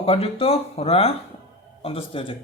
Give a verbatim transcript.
কয়যুক্ত ওরা পঞ্চাশ থেকে